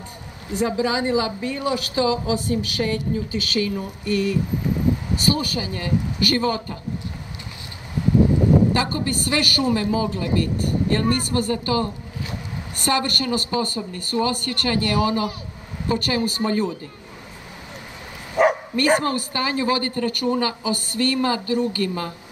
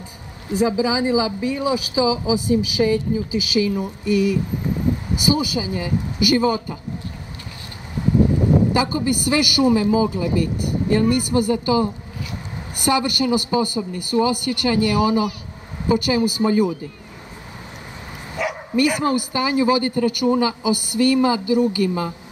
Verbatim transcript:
zabranila bilo što osim šetnju, tišinu i slušanje života. Tako bi sve šume mogle biti, jer mi smo za to savršeno sposobni. Suosjećanje je ono po čemu smo ljudi. Mi smo u stanju voditi računa o svima drugima